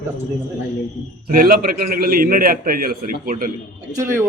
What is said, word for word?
ಎಲ್ಲ ಪ್ರಕರಣಗಳಲ್ಲಿ ಹಿನ್ನಡೆ ಆಗ್ತಾ ಇದೆಯಲ್ಲ ಸರ್ ಈ ಕೋರ್ಟಲ್ಲಿ? ಆಕ್ಚುಲಿ